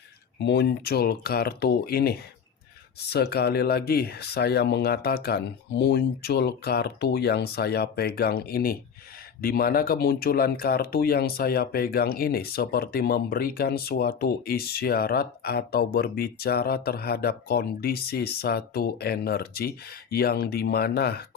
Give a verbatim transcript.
muncul kartu ini. Sekali lagi saya mengatakan muncul kartu yang saya pegang ini. Di mana kemunculan kartu yang saya pegang ini seperti memberikan suatu isyarat atau berbicara terhadap kondisi satu energi yang dimana